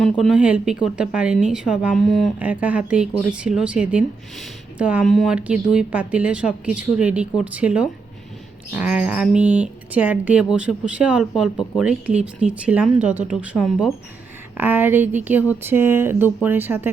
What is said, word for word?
তেমন কোনো হেল্পই করতে পারিনি, সব আম্মু একা হাতেই করেছিল সেদিন। তো আম্মু আর কি দুই পাতিলে সব কিছু রেডি করছিল, আর আমি চেয়ার দিয়ে বসে বসে অল্প অল্প করে ক্লিপস নিচ্ছিলাম যতটুকু সম্ভব। আর এইদিকে হচ্ছে দুপুরের সাথে